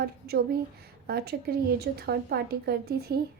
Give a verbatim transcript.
और जो भी ट्रिकरी ये जो थर्ड पार्टी करती थी